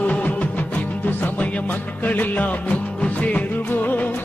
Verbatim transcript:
இந்து சமய மக்கள் எல்லாம் ஒன்று சேருவோம்.